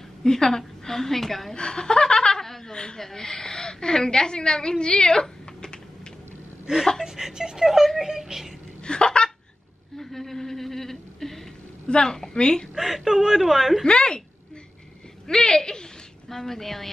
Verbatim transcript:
Yeah. Oh my gosh. That was delicious. I'm guessing that means you. Just do it. Is that me? The wood one. Me! Me! Mine was alien.